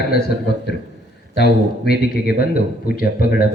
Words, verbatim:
ಸದ್ಭಕ್ತರು ತಾವು ವೇದಿಕೆಗೆ ಬಂದು ಪೂಜ್ಯ ಅಪ್ಪಗಳ